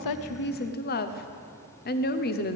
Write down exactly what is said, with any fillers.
such reason to love, and no reason